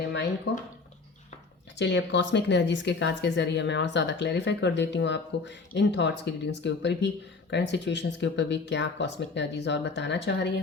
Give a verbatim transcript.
Mind को। चलिए अब कॉस्मिक एनर्जीज के कार्ड्स के ज़रिए मैं और ज़्यादा क्लैरिफाई कर देती हूँ आपको इन थॉट्स की रीडिंग्स के ऊपर भी, करंट सिचुएशंस के ऊपर भी क्या कॉस्मिक एनर्जीज और बताना चाह रही है।